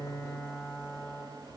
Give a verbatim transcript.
(no speech)